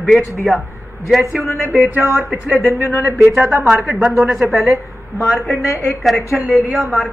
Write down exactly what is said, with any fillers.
बेच दिया। जैसे उन्होंने बेचा और पिछले दिन भी उन्होंने बेचा था मार्केट बंद होने से पहले, मार्केट ने एक करेक्शन ले लिया और मार्केट